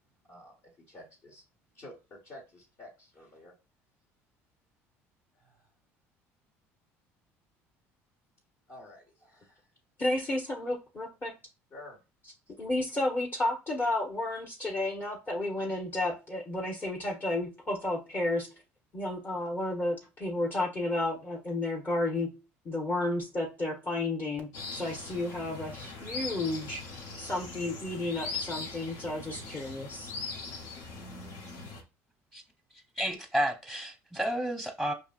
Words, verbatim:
uh, if he checks his or checked his text earlier. Alrighty. Can I say something real, real quick? Sure. Lisa, we talked about worms today. Not that we went in depth. When I say we talked about, we profiled pears. You know, uh, one of the people were talking about uh, in their garden the worms that they're finding. So I see you have a huge something eating up something. So I was just curious. Hey, Kat, those are